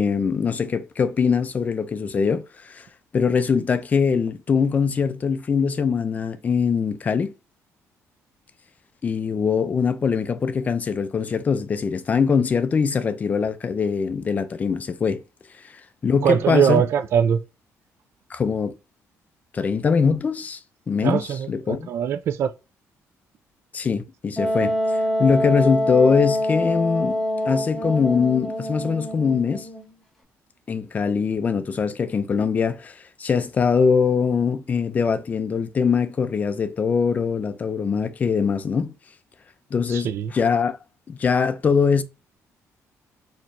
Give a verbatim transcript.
No sé qué, qué opinas sobre lo que sucedió, pero resulta que él tuvo un concierto el fin de semana en Cali y hubo una polémica porque canceló el concierto, es decir, estaba en concierto y se retiró de la, ca- de, de la tarima, se fue. Lo que ¿Cuánto llevaba pasa, cantando? como treinta minutos, Ah, o sea, menos, le pongo. acababa de empezar. Sí, y se fue. Lo que resultó es que mm, hace como un, hace más o menos como un mes, en Cali, bueno, tú sabes que aquí en Colombia se ha estado eh, debatiendo el tema de corridas de toro, la tauromaquia y demás, ¿no? Entonces Sí. ya, ya todo es,